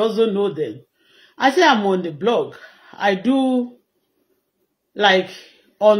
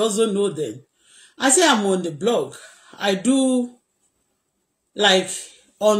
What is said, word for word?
also know them. I say I'm on the blog. I do like on